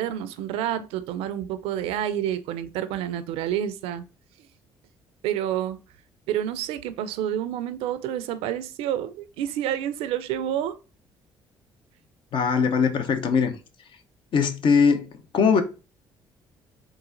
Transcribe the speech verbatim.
vernos un rato, tomar un poco de aire, conectar con la naturaleza. Pero, pero no sé qué pasó, de un momento a otro desapareció. ¿Y si alguien se lo llevó? Vale, vale, perfecto. Miren, este, ¿cómo ve-